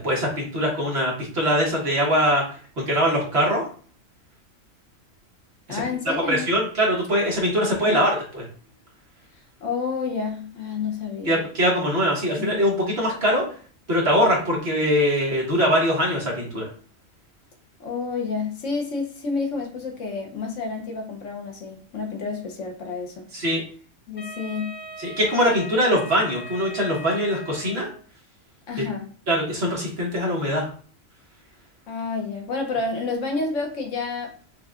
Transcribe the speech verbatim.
Pues esas pinturas con una pistola de esas de agua con que lavan los carros. Esa, ah, la compresión, claro, tú puedes, esa pintura se puede lavar después. Oh, ya, ah, no sabía. Queda, queda como nueva, sí. Al final es un poquito más caro, pero te ahorras porque dura varios años esa pintura. Oh, ya. Sí, sí, sí me dijo mi esposo que más adelante iba a comprar una así, una pintura especial para eso. Sí. Sí. Sí, que es como la pintura de los baños, que uno echa en los baños y en las cocinas. Ajá. Que, claro, que son resistentes a la humedad. Ah, ya. Bueno, pero en los baños veo que ya